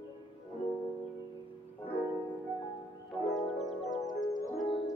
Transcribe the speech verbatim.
(no speech)